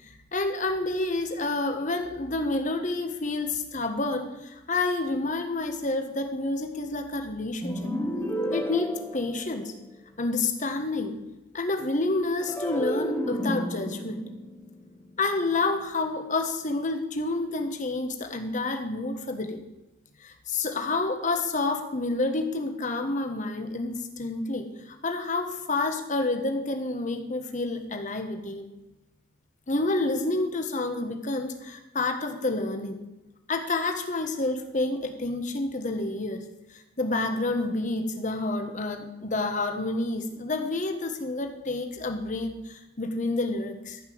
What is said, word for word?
And on days uh, when the melody feels stubborn, I remind myself that music is like a relationship. It needs patience, understanding, and a willingness to learn without judgment. I love how a single tune can change the entire mood for the day. So how a soft melody can calm my mind instantly, or how fast a rhythm can make me feel alive again. Even listening to songs becomes part of the learning. I catch myself paying attention to the layers, the background beats, the, har- uh, the harmonies, the way the singer takes a breath between the lyrics.